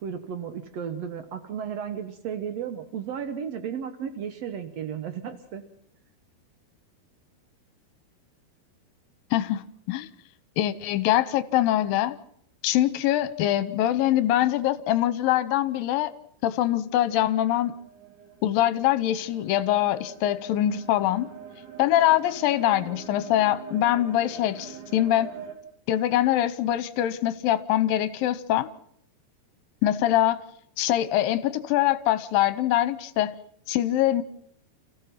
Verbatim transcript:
Kuyruklu mu, üç gözlü mü? Aklına herhangi bir şey geliyor mu? Uzaylı deyince benim aklıma hep yeşil renk geliyor nedense. E, gerçekten öyle. Çünkü e, böyle hani bence biraz emojilerden bile kafamızda canlanan uzaylılar yeşil ya da işte turuncu falan. Ben herhalde şey derdim işte mesela ben bir barış elçisiyim ve gezegenler arası barış görüşmesi yapmam gerekiyorsa mesela şey e, empati kurarak başlardım. Derdim ki işte sizi